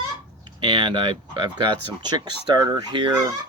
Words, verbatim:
And I, I've got some chick starter here.